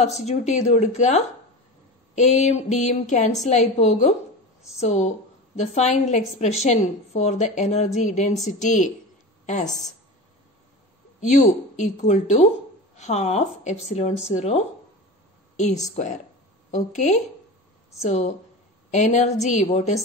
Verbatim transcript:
Substitute ചെയ്ത് കൊടുക്കുക. എയും ഡിയും ക്യാൻസൽ ആയി പോകും. So the final expression for the energy density as U equal to half epsilon zero E square. Okay. So energy, what is